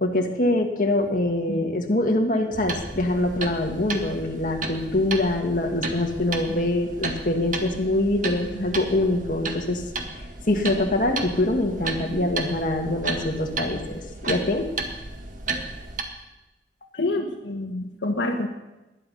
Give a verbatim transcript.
porque es que quiero, eh, es, muy, es un país, o sea, es viajar al otro lado del mundo, y la cultura, la- las cosas que uno ve, la experiencia es muy diferente, es algo único. Entonces, si se tratara del futuro, me encantaría viajar a alguno de ciertos países. ¿Y a ti? Genial, eh, comparto.